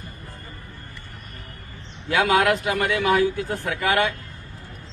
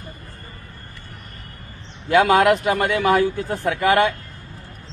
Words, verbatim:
या महाराष्ट्रामध्ये महायुतीचं सरकार आहे.